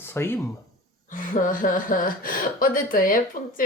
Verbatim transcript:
Sayayım mı? O detaya yapınca